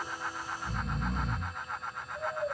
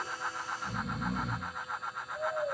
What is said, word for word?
(no speech)